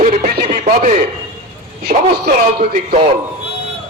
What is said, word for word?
BJP বাদে সমস্ত রাজনৈতিক দল